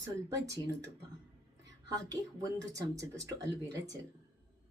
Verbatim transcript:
ಸ್ವಲ್ಪ ಜೇನುತುಪ್ಪ ಹಾಕಿ ಒಂದು ಚಮಚದಷ್ಟು ಅಲೋವೆರಾ ಜೆಲ್.